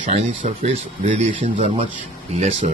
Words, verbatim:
Shiny surface, radiations are much lesser.